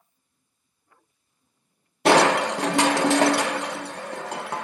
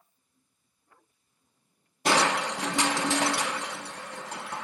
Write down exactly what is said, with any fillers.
(no speech)